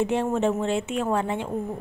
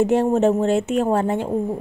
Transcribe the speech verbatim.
Jadi yang muda-muda itu yang warnanya ungu